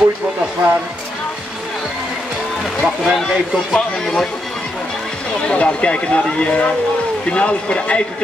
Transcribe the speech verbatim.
Ooit wordt als varen. Wachten wij nog even tot het minder wordt. We gaan kijken naar die uh, finales voor de eigen